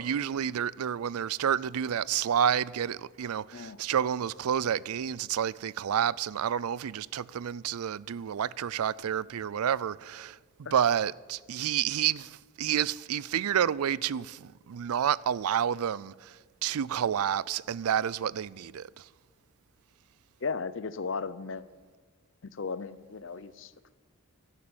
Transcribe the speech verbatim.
Usually, they're they're when they're starting to do that slide, get it, you know, mm. struggling those closeout games. It's like they collapse, and I don't know if he just took them into the, do electroshock therapy or whatever. But he he he has he figured out a way to not allow them to collapse, and that is what they needed. Yeah, I think it's a lot of mental. I mean, you know, he's